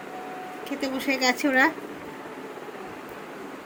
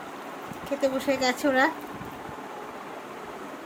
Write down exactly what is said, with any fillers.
খেতে বসে গেছে ওরা।